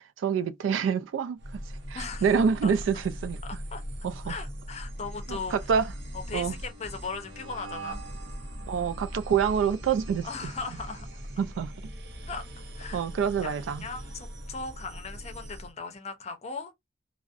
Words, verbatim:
저기 밑에 포항까지 내려가는 수도 있으니까. 어. 너무 또 각자 어, 베이스 어. 캠프에서 멀어지면 피곤하잖아. 어, 각자 고향으로 흩어지는 수도 있어. 어, 그러지 말자. 양양, 속초, 강릉 세 군데 돈다고 생각하고